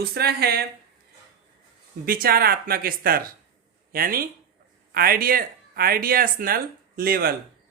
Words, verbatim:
दूसरा है विचारात्मक स्तर यानी आइडिया आइडियाशनल लेवल।